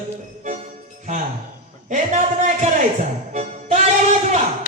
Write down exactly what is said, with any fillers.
हा हे नाद नाही करायचा. टाळ्या वाजवा.